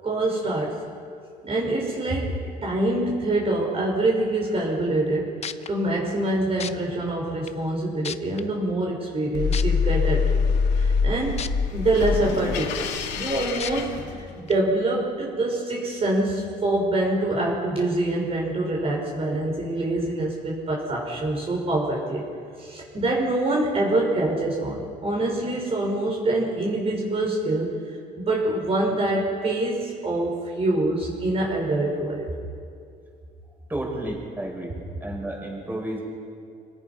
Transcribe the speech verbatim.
co-stars, and it's like timed theater. Everything is calculated to maximize the impression of responsibility, and the more experience you get at it, and the less effort it takes. You almost developed the sixth sense for when to act busy and when to relax, balancing laziness with perception so perfectly that no one ever catches on. Honestly, it's almost an invisible skill, but one that pays off use in an adult world. Totally agree. And the improv is